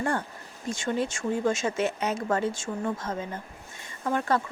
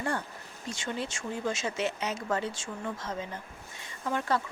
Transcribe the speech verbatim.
না পিছনে ছুরি বসাতে একবারের জন্য ভাবে না। আমার কাঁকড়